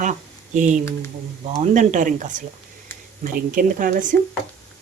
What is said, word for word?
ఏం బాగుందంటారు ఇంకా అసలు. మరి ఇంకెందుకు ఆలస్యం,